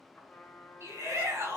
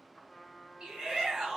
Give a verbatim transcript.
Yeah!